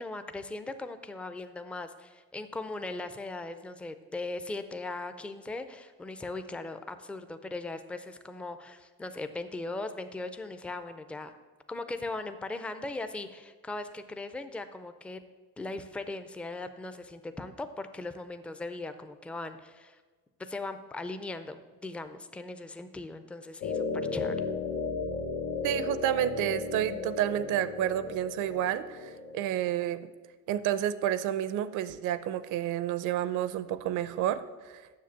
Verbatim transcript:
uno va creciendo, como que va viendo más en común en las edades, no sé, de siete a quince uno dice, uy, claro, absurdo, pero ya después es como, no sé, veintidós veintiocho uno dice, ah, bueno, ya, como que se van emparejando y así, cada vez que crecen, ya como que la diferencia de edad no se siente tanto porque los momentos de vida como que van, pues se van alineando, digamos que en ese sentido, entonces sí, súper chévere. Sí, justamente estoy totalmente de acuerdo, pienso igual. eh, entonces, por eso mismo, pues ya como que nos llevamos un poco mejor.